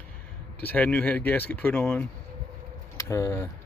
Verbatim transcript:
Just had a new head gasket put on. Uh,